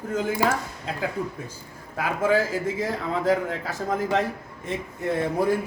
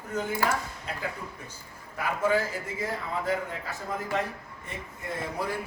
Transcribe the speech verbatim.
Spirulina একটা toothpaste. তারপরে এদিকে আমাদের কাশেম আলী ভাই এক মরিন